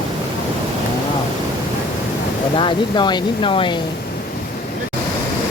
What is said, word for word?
ก็ได้นิดหน่อยนิดหน่อย